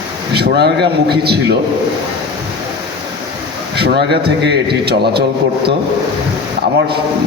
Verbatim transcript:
সোনারগাঁমুখী ছিল। সোনারগাঁ থেকে এটি চলাচল করত। আমার